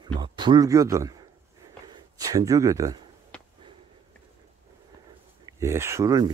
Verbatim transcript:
뭐 불교든 천주교든 예수를